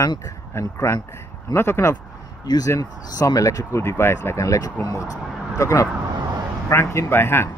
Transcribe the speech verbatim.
crank and crank. I'm not talking of using some electrical device like an electrical motor. I'm talking of cranking by hand.